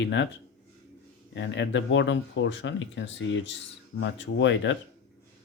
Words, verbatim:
thinner, and at the bottom portion you can see it's much wider.